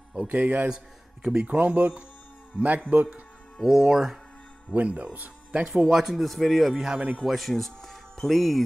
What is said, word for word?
Okay, guys? It could be Chromebook, MacBook, or Windows. Thanks for watching this video. If you have any questions, please